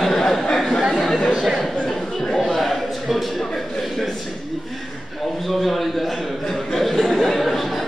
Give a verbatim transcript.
On vous enverra les dates.